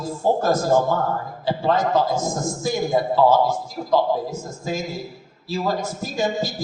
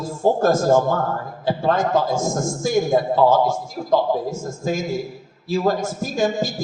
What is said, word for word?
focus your mind, apply thought and sustain that thought, is still thought-based, sustain it, you will experience pity.